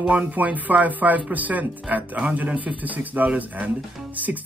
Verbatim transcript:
one point five five percent at one hundred fifty-six dollars and sixty